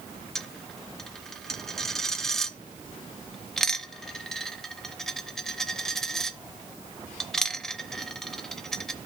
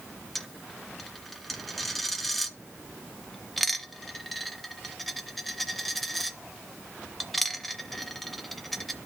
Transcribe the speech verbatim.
(no speech)